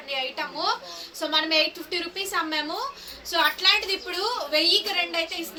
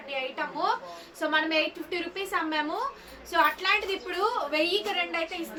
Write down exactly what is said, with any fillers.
Item. So మనం eight fifty rupees అమ్మాము. So అట్లాంటిది ఇప్పుడు వెయ్యికి రెండు అయితే ఇస్తున్నాం.